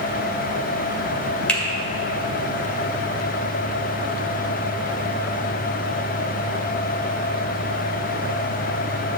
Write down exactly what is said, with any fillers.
(no speech)